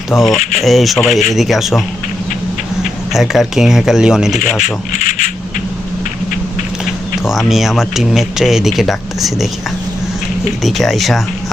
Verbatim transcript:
তো এই সবাই এদিকে আসো, হ্যাকার কিং হ্যাকার লিওন এদিকে আসো। তো আমি আমার টিমমেটরে এদিকে ডাকতেছি, দেখি এদিকে আইসা